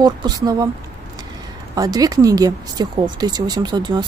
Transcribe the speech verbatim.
корпусного. Две книги стихов тысяча восемьсот девяносто